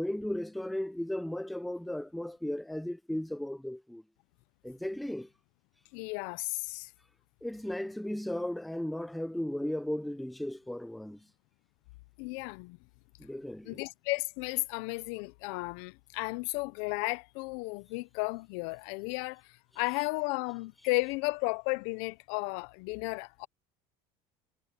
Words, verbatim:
Going to restaurant is a much about the atmosphere as it feels about the food. Exactly. Yes. It's nice to be served and not have to worry about the dishes for once. Yeah. Definitely. This place smells amazing. Um, I'm so glad to we come here. I, we are. I have um, craving a proper dinner. Uh, dinner